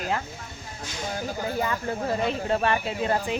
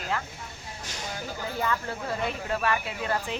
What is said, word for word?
इकडं हे आपलं घर आहे, इकडं बारक्या दिराचं,